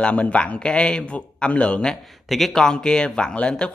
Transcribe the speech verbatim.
là mình vặn cái âm lượng á, thì cái con kia vặn lên tới